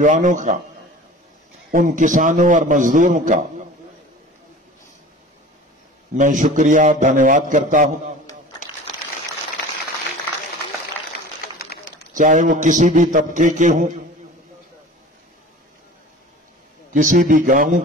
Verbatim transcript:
जवानों का, उन किसानों और मजदूरों का मैं शुक्रिया और धन्यवाद करता हूं। चाहे वो किसी भी तबके के हों, किसी भी गांव